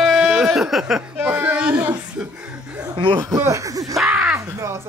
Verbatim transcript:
Olha isso! Não,